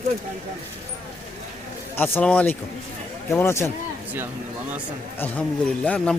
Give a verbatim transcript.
আসসালামু আলাইকুম, কেমন আছেন? জি আলহামদুলিল্লাহ। ভালো আছেন? আলহামদুলিল্লাহ। নাম